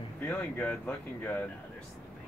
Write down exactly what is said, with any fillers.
Feeling good, looking good. No, they're sleeping.